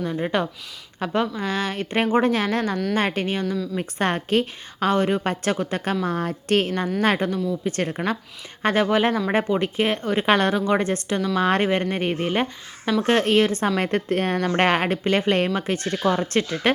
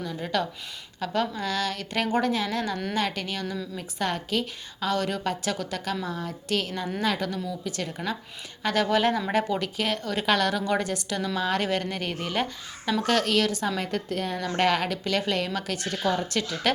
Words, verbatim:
കേട്ടോ. അപ്പം ഇത്രയും കൂടെ ഞാൻ നന്നായിട്ട് ഇനി ഒന്ന് മിക്സാക്കി ആ ഒരു പച്ച കുത്തൊക്കെ മാറ്റി നന്നായിട്ടൊന്ന് മൂപ്പിച്ചെടുക്കണം. അതേപോലെ നമ്മുടെ പൊടിക്ക് ഒരു കളറും കൂടെ ജസ്റ്റ് ഒന്ന് മാറി വരുന്ന രീതിയിൽ നമുക്ക് ഈ ഒരു സമയത്ത് നമ്മുടെ അടുപ്പിലെ ഫ്ലെയിമൊക്കെ ഇച്ചിരി കുറച്ചിട്ടിട്ട്